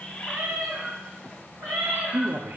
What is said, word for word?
Ini apa ya?